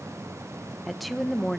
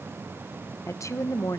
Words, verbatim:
At two in the morning,